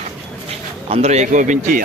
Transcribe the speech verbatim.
అందరూ ఏకోపించి